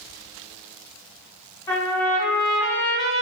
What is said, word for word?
(no speech)